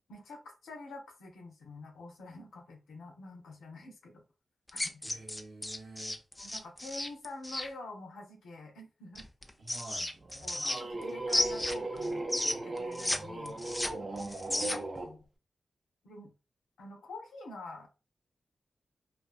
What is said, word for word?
めちゃくちゃリラックスできるんですよね。なんかオーストラリアのカフェってな、なんか知らないですけど。へえ。なんか店員さんの笑顔もはじけ、はい。で、あのコーヒーが